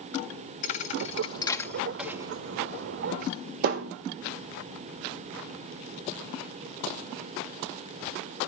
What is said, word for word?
(no speech)